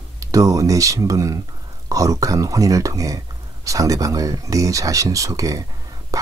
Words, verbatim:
또 내 신부는 거룩한 혼인을 통해 상대방을 내 자신 속에